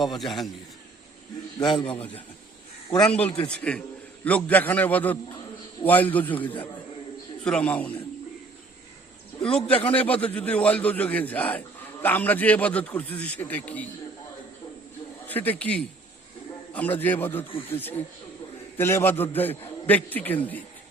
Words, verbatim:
বাবা জাহাঙ্গীর, দয়াল বাবা জাহাঙ্গীর। কোরআন বলতেছে লোক দেখানো ইবাদত ওয়াইল দোজখে যাবে, সূরা মাউনের। লোক দেখানো ইবাদত যদি ওয়াইল দোজখে যায়, তা আমরা যে ইবাদত করতেছি সেটা কি? সেটা কি আমরা যে ইবাদত করতেছি? তাহলে ইবাদত ব্যক্তি কেন্দ্রিক।